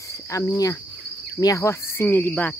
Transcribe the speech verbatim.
a minha, minha rocinha de batata.